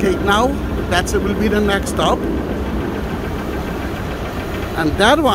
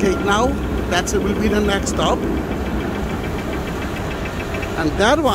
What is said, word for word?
Okay, now that will be the next stop. And that one